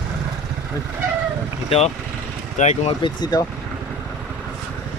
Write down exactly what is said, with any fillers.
Ito, try ko mag-pits ito.